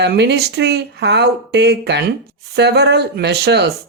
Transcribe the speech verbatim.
The ministry have taken several measures